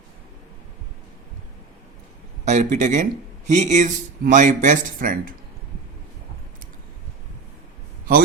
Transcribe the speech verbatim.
I repeat again, he is my best friend.